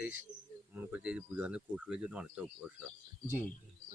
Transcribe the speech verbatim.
মনে করছি এই পূজা কৌশলের জন্য অনেকটা উপকার। জি